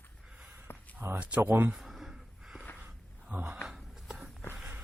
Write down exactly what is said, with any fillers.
아, 조금 어,